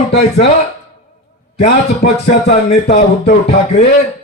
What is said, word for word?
उठायचं त्याच पक्षाचा नेता उद्धव ठाकरे